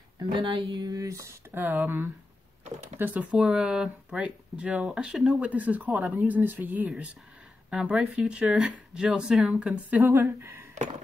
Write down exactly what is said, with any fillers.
And then I used um, the Sephora Bright Gel. I should know what this is called. I've been using this for years. Um, Bright Future Gel Serum Concealer.